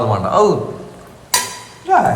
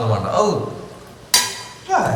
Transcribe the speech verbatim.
ഓ